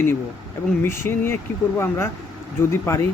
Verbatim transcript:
নিব এবং মিশিয়ে নিয়ে কি করব আমরা যদি পারি